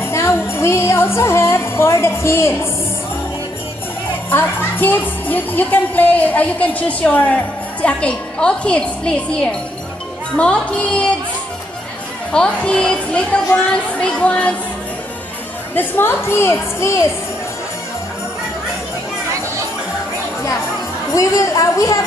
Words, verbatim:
Now, we also have for the kids. Uh, kids, you, you can play, uh, you can choose your, okay, all kids, please, here. Small kids, all kids, little ones, big ones. The small kids, please. Yeah, we will, uh, we have